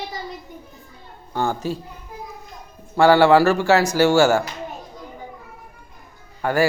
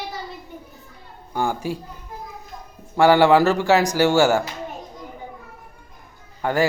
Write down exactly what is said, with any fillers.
తీ మరి అలా వన్ రూపీ కాయిన్స్ లేవు కదా అదే